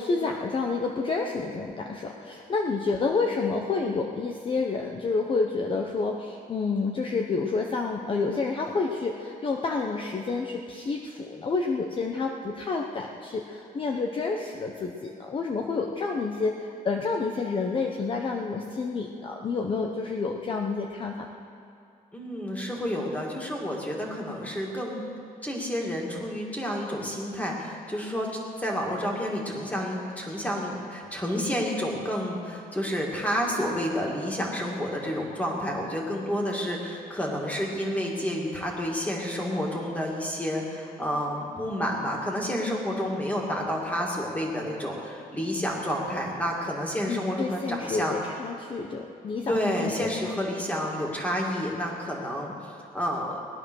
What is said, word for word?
虚假的这样的一个不真实的这种感受。那你觉得为什么会有一些人就是会觉得说，嗯，就是比如说像呃有些人他会去用大量的时间去 P 图，那为什么有些人他不太敢去面对真实的自己呢？为什么会有这样的一些呃这样的一些人类存在这样的一种心理呢？你有没有就是有这样的一些看法？嗯，是会有的。就是我觉得可能是更这些人出于这样一种心态，就是说在网络照片里呈现一呈现呈现一种更就是他所谓的理想生活的这种状态。我觉得更多的是可能是因为介于他对现实生活中的一些呃不满吧，可能现实生活中没有达到他所谓的那种理想状态，那可能现实生活嗯，中的对现长相实有差距，对理想和对，现实现实。和理想有差异，那可能，呃，